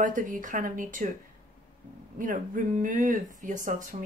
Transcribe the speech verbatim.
Both of you kind of need to, you know, remove yourselves from